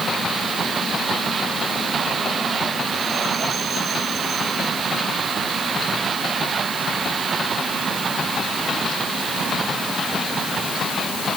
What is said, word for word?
(no speech)